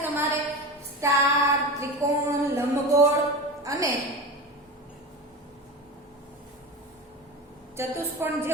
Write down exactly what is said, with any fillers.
તમારે સ્ટાર, ત્રિકોણ, લંબગોળ અને ચતુષ્કોણ